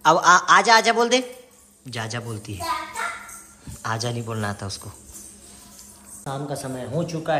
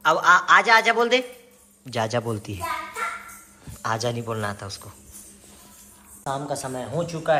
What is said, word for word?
अब आ, आजा आजा बोल दे। जा जा बोलती है, आजा नहीं बोलना आता उसको। शाम का समय हो चुका